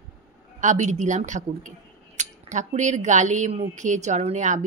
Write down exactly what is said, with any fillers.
আবির দিলাম ঠাকুরকে। ঠাকুরের গালে মুখে চরণে আবির